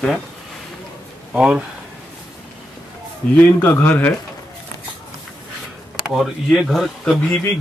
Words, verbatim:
और ये इनका घर है और ये घर कभी भी